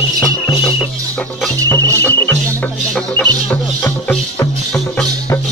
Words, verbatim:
(no speech)